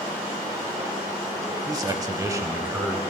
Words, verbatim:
This exhibition occurred